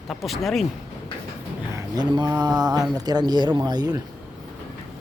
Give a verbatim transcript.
Tapos na rin. Yan, yan ang mga natirang yero mga idol.